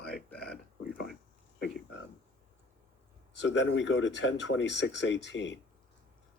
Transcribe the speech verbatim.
My bad. We'll be fine. Thank you. Um, so then we go to ten twenty-six eighteen.